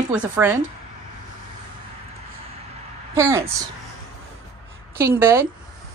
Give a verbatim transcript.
with a friend. Parents, king bed.